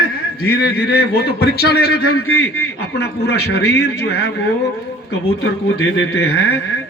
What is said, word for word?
धीरे धीरे वो तो परीक्षा ले रहे थे उनकी, अपना पूरा शरीर जो है वो कबूतर को दे देते हैं